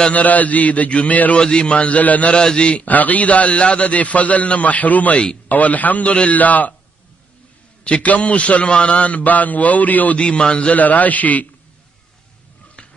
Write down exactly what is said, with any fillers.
ناراضي، د جمعې ورځې مانځله ناراضي، هغوی د الله د دې فضل نه محروموي. او الحمدلله چې کم مسلمانان بانګ ووري او دی مانځله راشي